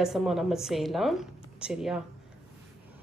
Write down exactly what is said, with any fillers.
ரசமா நம்ம செய்யலாம். சரியா?